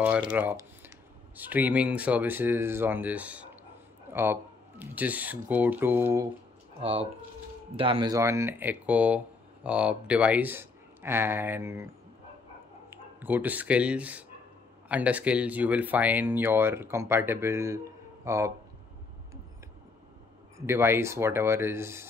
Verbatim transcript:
or uh, streaming services on this, uh, just go to uh, the Amazon Echo uh, device and go to skills. Under skills you will find your compatible uh, device, whatever is